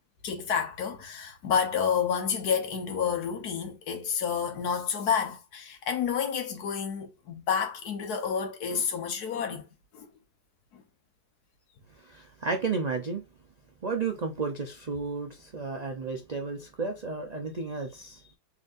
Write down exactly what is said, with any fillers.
kick factor, but uh, once you get into a routine, it's uh, not so bad. And knowing it's going back into the earth is so much rewarding. I can imagine. What do you compose? Just fruits uh, and vegetable scraps or anything else?